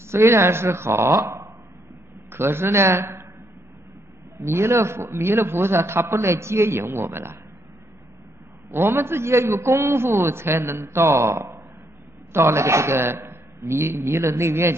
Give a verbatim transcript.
虽然是好，可是呢，弥勒佛弥勒菩萨他不来接引我们了，我们自己要有功夫才能到到那个这个弥弥勒内院